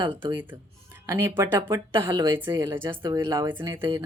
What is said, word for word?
घालतो इथं आणि पटापट हलवायचं, याला जास्त वेळ लावायचं नाही तर